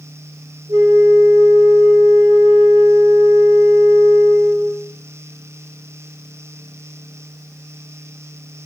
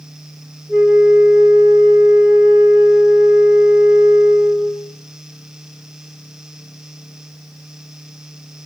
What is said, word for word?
(no speech)